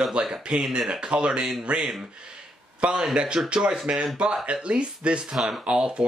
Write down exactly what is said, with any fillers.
of like a pin and a colored in rim, fine, that's your choice, man. But at least this time all four